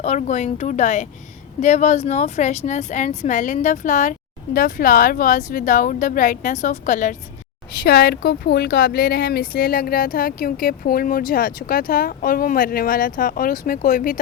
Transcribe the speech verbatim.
or going to die. There was no freshness and smell in the flower. The flower was without the brightness of colors. शायर को फूल काबिले रहम इसलिए लग रहा था क्योंकि फूल मुरझा चुका था और वो मरने वाला था और उसमें कोई भी